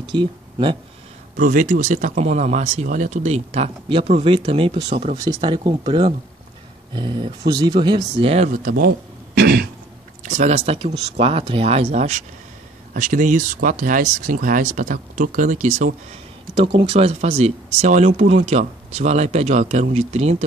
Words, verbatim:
aqui, né? Aproveita que você tá com a mão na massa e olha tudo aí, tá? E aproveita também, pessoal, para vocês estarem comprando é, fusível reserva, tá bom? Você vai gastar aqui uns quatro reais, acho. Acho que nem isso, quatro reais, cinco reais para estar tá trocando aqui. São... Então como que você vai fazer? Você olha um por um aqui, ó. Você vai lá e pede, ó, eu quero um de trinta,